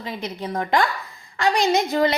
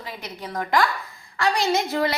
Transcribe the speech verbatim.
കിട്ടിയിരിക്കുന്നു കേട്ടോ. അപ്പോൾ ഇന്ന് ജൂലൈ